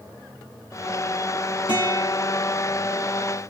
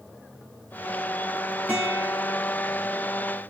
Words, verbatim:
(no speech)